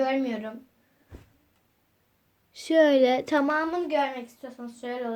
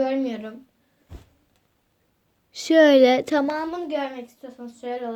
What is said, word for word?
Görmüyorum. Şöyle tamamını görmek istiyorsanız şöyle